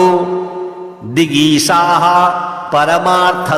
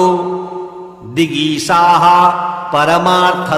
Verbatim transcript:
ದಿಗೀಶಾಃ ಪರಮಾರ್ಥ